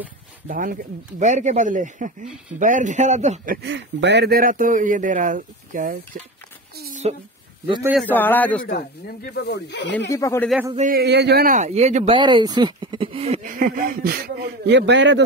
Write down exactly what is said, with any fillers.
धान के बैर के बदले बैर दे रहा तो बैर दे रहा तो ये दे रहा क्या है दोस्तों, ये सुहाड़ा है दोस्तों, निमकी पकौड़ी। निमकी पकौड़ी देख सकते हैं, ये जो है ना, ये जो बैर है इसी ये बैर है।